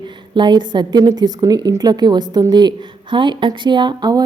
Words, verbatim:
Lawyer సత్యని తీసుకుని ఇంట్లోకి వస్తుంది. Hi Akshaya, how